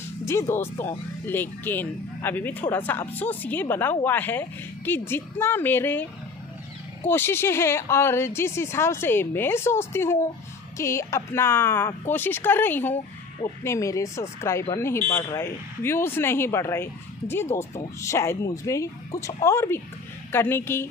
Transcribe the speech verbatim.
जी दोस्तों, लेकिन अभी भी थोड़ा सा अफसोस ये बना हुआ है कि जितना मेरे कोशिशें हैं और जिस हिसाब से मैं सोचती हूँ कि अपना कोशिश कर रही हूँ, उतने मेरे सब्सक्राइबर नहीं बढ़ रहे, व्यूज़ नहीं बढ़ रहे। जी दोस्तों, शायद मुझ में कुछ और भी करने की